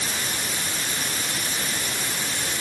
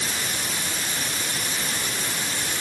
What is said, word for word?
(no speech)